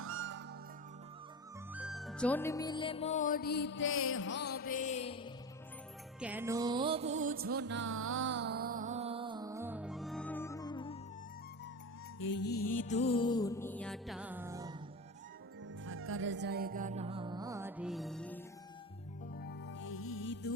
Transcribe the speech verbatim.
জন্মিলে মরিতে হবে কেন বুঝো না, এই দুনিয়াটা থাকার জায়গা না রে।